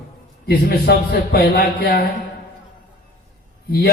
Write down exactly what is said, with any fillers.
इसमें सबसे पहला क्या है?